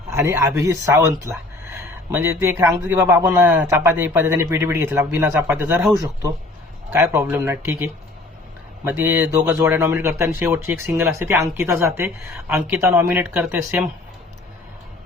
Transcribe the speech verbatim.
आणि अभिजित सावंतला. म्हणजे ते सांगतात की बाबा आपण चपात्या इपात्या त्यांनी पिठी पिठी घेतला, बिना चपात्याचा राहू शकतो, काय प्रॉब्लेम नाही, ठीक आहे. मग ते दोघं जोड्या नॉमिनेट करतात आणि शेवटची एक सिंगल असते ती अंकिता जाते. अंकिता नॉमिनेट करते सेम